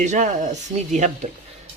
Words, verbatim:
جا سميد يهبل